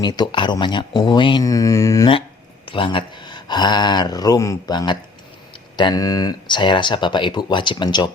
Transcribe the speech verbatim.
Ini tuh aromanya enak banget, harum banget, dan saya rasa Bapak Ibu wajib mencoba.